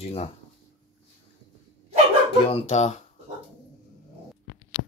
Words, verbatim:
Godzina piąta.